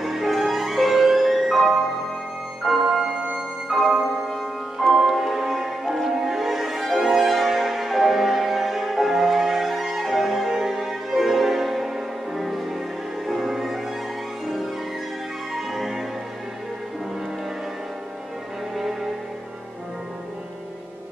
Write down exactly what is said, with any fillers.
(no speech)